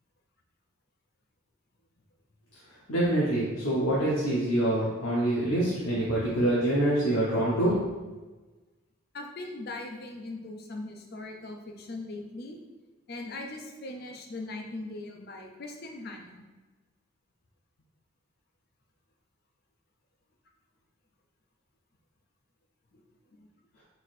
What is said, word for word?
Definitely. So, what else is your on your list? Any particular genres you are drawn to? I've been diving into some historical fiction lately, and I just finished The Nightingale by Christine Hanna.